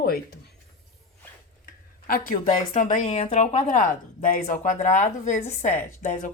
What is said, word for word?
oito. Aqui o dez também entra ao quadrado. dez ao quadrado vezes sete. dez ao